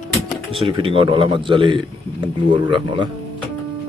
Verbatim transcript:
यसरी फिटिङ गर्नु होला मज्जाले ग्लुहरू राख्नु होला